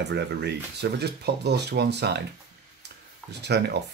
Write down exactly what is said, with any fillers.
never ever read. So if I just pop those to one side, just turn it off